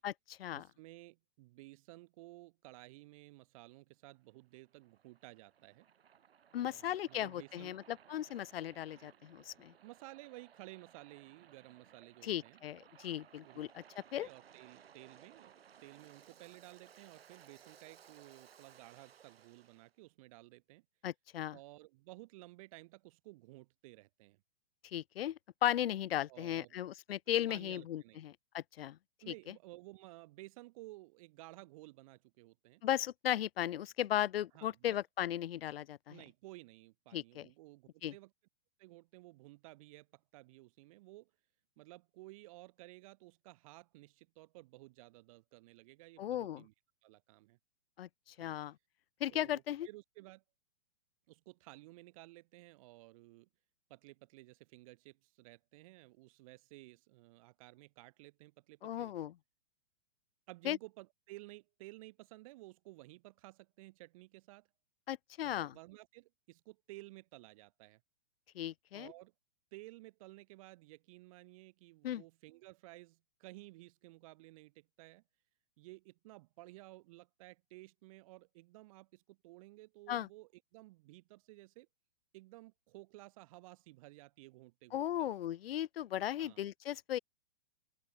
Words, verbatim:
अच्छा। उसमें बेसन को कढ़ाई में मसालों के साथ बहुत देर तक घूटा जाता है। अ, मसाले क्या जब होते हैं? बेसन मतलब कौन-से मसाले डाले जाते हैं उसमें? मसाले वही खड़े मसाले ही, गरम मसाले जो होते ठीक हैं, है। जी, बिल्कुल। उनको अच्छा कूट के फिर? और तेल तेल में तेल में उनको पहले डाल देते हैं और फिर बेसन का एक थोड़ा गाढ़ा-सा घोल बना के उसमें डाल देते हैं अच्छा, और बहुत लंबे टाइम तक उसको घोंटते रहते हैं ठीक है। पानी नहीं डालते हैं और अ, उसमें तेल में पानी ही अलग से भूनते नहीं। हैं। अच्छा, ठीक नहीं, है। ब वो म बेसन को एक गाढ़ा घोल बना चुके होते हैं। बस उतना ही पानी, उसके बाद हाँ, घोंटते बस वक़्त पानी नहीं डाला जाता है। नहीं, कोई नहीं पानी, ठीक है। वो जी। घोटते वक़्त घोटते-घोटते वो भुनता भी है, पकता भी है उसी में। वो मतलब कोई और करेगा तो उसका हाथ निश्चित तौर पर बहुत ज़्यादा दर्द करने लगेगा, ये बहुत ओह! ही मेहनत वाला काम है। हाँ, अच्छा, फिर क्या तो करते हैं? फिर उसके बाद उसको थालियों में निकाल लेते हैं और पतले-पतले जैसे फिंगर चिप्स रहते हैं, उस वैसे स अ, आकार में काट लेते हैं पतले-पतले। ओह! अब फिर? जिनको प तेल नहीं तेल नहीं पसंद है, वो उसको वहीं पर खा सकते हैं चटनी के साथ अच्छा, और वरना फिर इसको तेल में तला जाता है। ठीक है। और तेल में तलने के बाद यकीन मानिए कि हुँ, वो फिंगर फ्राइज़ कहीं भी इसके मुकाबले नहीं टिकता है। ये इतना बढ़िया लगता है टेस्ट में और एकदम आप इसको तोड़ेंगे तो हाँ। वो एकदम भीतर से जैसे एकदम खोखला सा हवा सी भर जाती है घोंटते-घोंटते। ओह! ये तो बड़ा ही हाँ, दिलचस्प